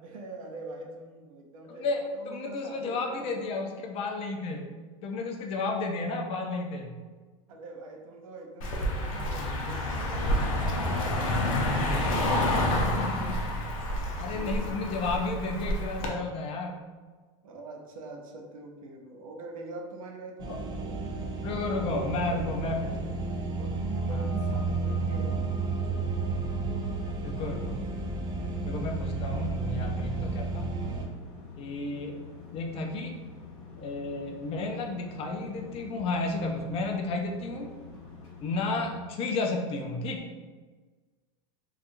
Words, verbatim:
अरे भाई तुम एकदम से तुमने फोटो तुमने फोटो तो उसमें निकाल जवाब रहे भी दे दिया, उसके बाल नहीं थे। तुमने तो उसके जवाब दे दिया ना, बाल नहीं थे। अरे भाई तुम तो एकदम से ट्रिकी पूछ रहे हो। अरे नहीं, तुमने जवाब ही दे दिया, इतना सरल था यार। अच्छा अच्छा तो फिर ओके ठीक है, अब तुम्हारी बारी, तुम पूछो। रुको रुको, मैं रुको मैं पूछता हूँ। बहुत बहुत शांत बैठे हो। रुको रुको रुको, मैं पूछता हूँ। यहाँ पर एक तो क्या था कि एक था कि ए, मैं ना दिखाई देती हूँ, हाँ ऐसे था कुछ, मैं ना दिखाई देती हूँ, ना छुई जा सकती हूँ, ठीक।